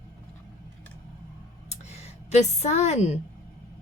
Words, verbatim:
The sun